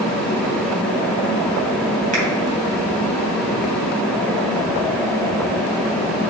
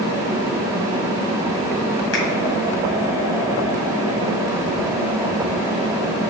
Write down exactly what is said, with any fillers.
(no speech)